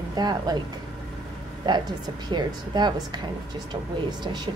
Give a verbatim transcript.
That, like, that disappeared, so that was kind of just a waste. I should